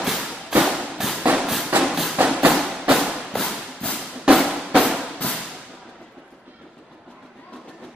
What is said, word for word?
(no speech)